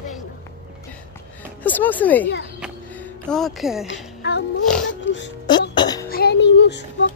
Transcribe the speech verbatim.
thing. The smoke to me? Yeah. Okay.